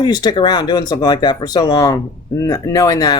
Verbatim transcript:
You stick around doing something like that for so long, n knowing that